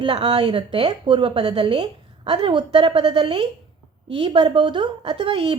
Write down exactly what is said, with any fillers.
ಇಲ್ಲ ಆ ಇರುತ್ತೆ ಪೂರ್ವ ಪದದಲ್ಲಿ. ಆದರೆ ಉತ್ತರ ಪದದಲ್ಲಿ ಈ ಬರ್ಬೋದು ಅಥವಾ ಈ